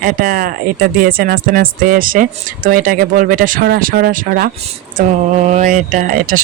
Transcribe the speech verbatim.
এটা এটা দিয়েছেন আস্তে আস্তে এসে, তো এটাকে বলবে এটা সরা সরা সরা, তো এটা এটা